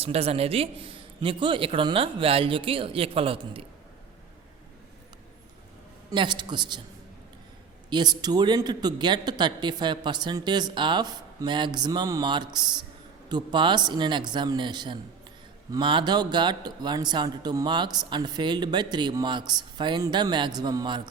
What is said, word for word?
Percentage అనేది నీకు ఇక్కడ ఉన్న వాల్యూకి ఈక్వల్ అవుతుంది. Next question, A student to get thirty five percentage of maximum marks to pass in an examination. Madhav got one hundred seventy-two marks and failed by three marks. Find the maximum marks.